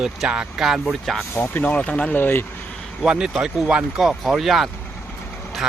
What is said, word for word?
เกิดจากการบริจาคของพี่น้องเราทั้งนั้นเลยวันนี้ต่อยกูวันก็ขออนุญาต